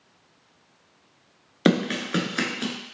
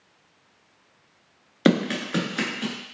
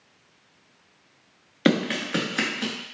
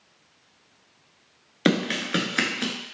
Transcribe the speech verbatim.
(no speech)